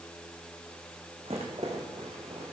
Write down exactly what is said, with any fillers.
(no speech)